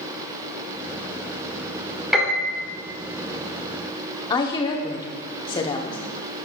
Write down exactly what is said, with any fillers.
"I hear Edward," said Alice.